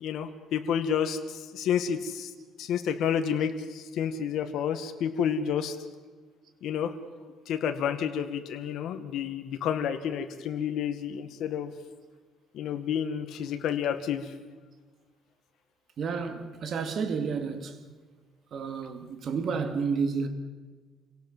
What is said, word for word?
You know, people just since it's since technology makes things easier for us, people just you know take advantage of it and you know be become like you know extremely lazy instead of you know being physically active. Yeah, as I've said earlier that uh, some people are being lazy